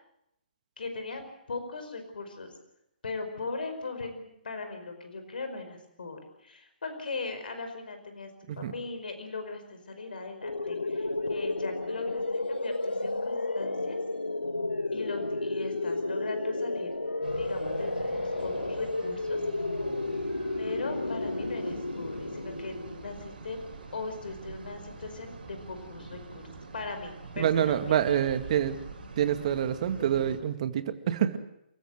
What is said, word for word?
que tenía pocos recursos, pero pobre, pobre, para mí, lo que yo creo, no eras pobre, porque a la final tenías tu Ujú. familia y lograste salir adelante, eh, ya lograste cambiar tus circunstancias y lo y estás logrando salir, digamos, de tus pocos recursos, pero para mí no eres pobre, sino que naciste o estuviste en una situación de pocos recursos, para mí, Va, no, no, va, personalmente. eh, tie- tienes toda la razón, te doy un puntito.